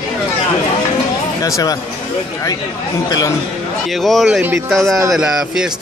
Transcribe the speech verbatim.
Ya se va. Ay, un pelón. Llegó la invitada de la fiesta.